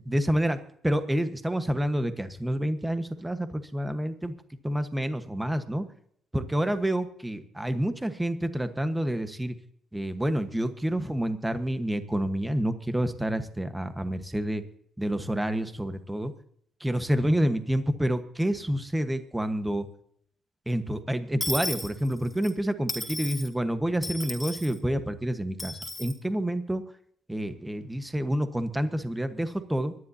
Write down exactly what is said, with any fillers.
de esa manera. Pero eres, estamos hablando de que hace unos veinte años atrás aproximadamente, un poquito más menos o más, ¿no? Porque ahora veo que hay mucha gente tratando de decir, eh, bueno, yo quiero fomentar mi, mi economía, no quiero estar este, a, a merced de, de los horarios sobre todo, quiero ser dueño de mi tiempo, pero ¿qué sucede cuando en tu, en tu área, por ejemplo? Porque uno empieza a competir y dices, bueno, voy a hacer mi negocio y voy a partir desde mi casa. ¿En qué momento eh, eh, dice uno con tanta seguridad, dejo todo